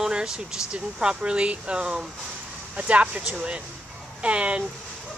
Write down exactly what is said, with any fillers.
owners who just didn't properly um, adapt her to it. And